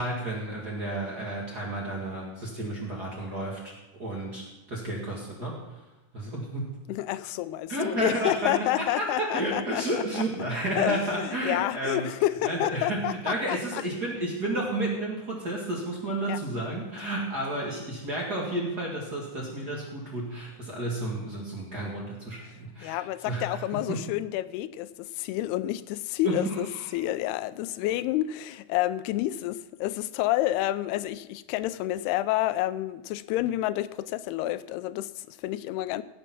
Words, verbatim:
wenn, wenn der äh, Timer deiner systemischen Beratung läuft und das Geld kostet, ne? Also. Ach so, meinst du? Ja. Ähm, danke, es ist, ich, bin, ich bin noch mitten im Prozess, das muss man dazu ja. sagen. Aber ich, ich merke auf jeden Fall, dass, das, dass mir das gut tut, das alles so, so, so einen Gang runterzuschreiben. Ja, man sagt ja auch immer so schön, der Weg ist das Ziel und nicht das Ziel ist das Ziel. Ja, deswegen ähm, genieß es. Es ist toll. Ähm, also ich, ich kenne es von mir selber, ähm, zu spüren, wie man durch Prozesse läuft. Also das finde ich immer ganz